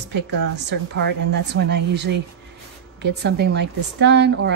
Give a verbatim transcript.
pick a certain part, and that's when I usually get something like this done, or